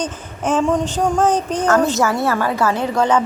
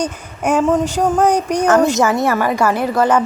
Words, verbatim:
এমন সময় প্রিয়। আমি জানি আমার গানের গলা